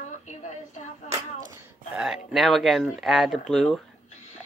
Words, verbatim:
I want you guys to have a house. Alright, now again, add the blue